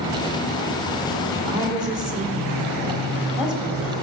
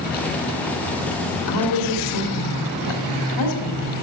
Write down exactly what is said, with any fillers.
R T C